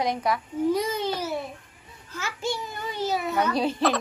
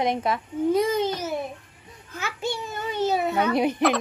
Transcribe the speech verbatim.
Galing ka? New Year! Happy New Year! Mag-New Year.